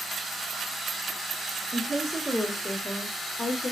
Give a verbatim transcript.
In cases of worst, therefore, I shall